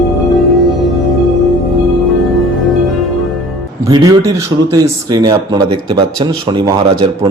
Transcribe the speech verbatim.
ভিডিওটির শুরুতেই স্ক্রিনে আপনারা দেখতে পাচ্ছেন শনি মহারাজের